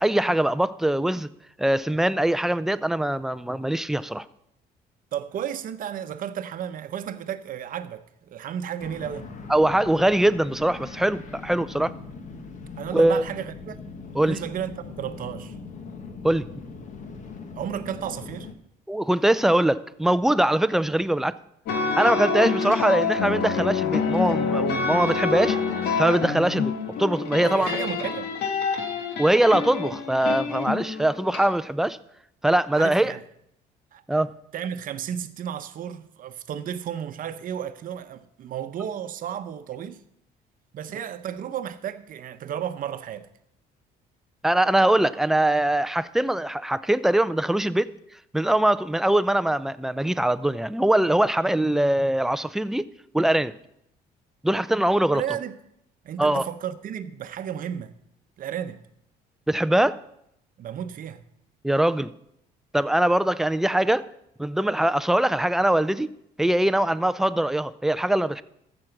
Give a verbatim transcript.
اي حاجه بقى، بط وز آه، سمان، اي حاجه من ديت انا ما ما- ما- ماليش فيها بصراحه. طب كويس ان انت يعني ذكرت الحمام، يعني كويس انك بتاك عاجبك الحمام، دي حاجه جميله قوي. او حاجه وغالي جدا بصراحه، بس حلو، لا حلو بصراحه. انا اقول لك بقى على حاجه غريبه وقول بنسبه لي. كبيره انت ما جربتهاش. قول لي. عمرك اكلت عصافير؟ وكنت لسه هقول لك موجوده على فكره، مش غريبه بالعكس. انا ما اكلتهاش بصراحه، لان احنا ما بندخلهاش البيت، ماما ماما ما بتحبهاش، فما بتدخلهاش البيت وبتربط، ما هي هي طبعا. حاجه متعبه. وهي اللي هتطبخ ف... فمعلش، هي هتطبخ حاجه ما بتحبهاش، فلا ما ده عارف هي. اه. تعمل خمسين ستين عصفور في تنظيفهم ومش عارف ايه واكلهم، موضوع صعب وطويل. بس هي تجربه محتاج يعني تجربها في مره في حياتك. انا انا هقول لك، انا حاجتين حاجتين تقريبا ما دخلوش البيت من اول ما من اول ما انا ما, ما, ما جيت على الدنيا، يعني هو ال... هو الحما... ال- العصافير دي والارانب، دول حاجتين انا عمري ما جربتهم. الارانب، انت انت اه. فكرتني بحاجه مهمه. الارانب بتحبها؟ بموت فيها. يا راجل. طب انا برضك يعني دي حاجه من ضمن الحاجات، اصل هقول لك على حاجه، انا والدتي هي ايه نوعا ما فرض رايها، هي الحاجه اللي ما بتحبها